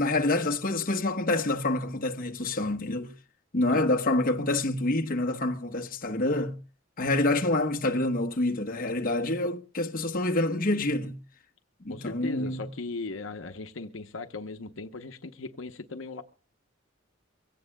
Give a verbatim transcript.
na realidade das coisas, as coisas não acontecem da forma que acontece na rede social, entendeu? Não é da forma que acontece no Twitter, não é da forma que acontece no Instagram. A realidade não é o Instagram, não é o Twitter. A realidade é o que as pessoas estão vivendo no dia a dia, né? Com certeza, Então, só que a, a gente tem que pensar que ao mesmo tempo a gente tem que reconhecer também o